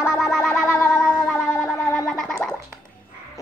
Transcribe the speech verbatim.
(no speech)